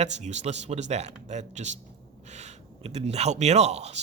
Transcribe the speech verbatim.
That's useless. What is that? That just, it didn't help me at all.